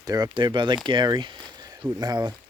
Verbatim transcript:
They're up there by like Gary, hooting and hollering.